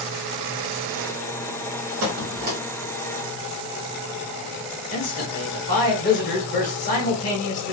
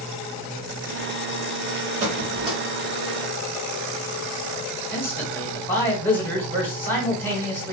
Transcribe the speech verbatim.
Instantly, the five visitors burst simultaneously